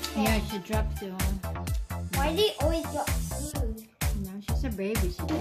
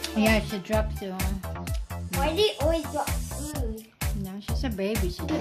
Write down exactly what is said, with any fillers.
Yeah, she drops you. Why do you always drop food? No, she's a baby. She